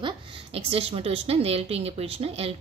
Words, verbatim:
X dash மட்டும் வச்சுனா இந்த எல் டூ இங்கே போயிடுச்சுன்னா எல்